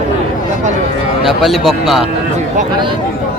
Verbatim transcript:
নেপালি বকনা।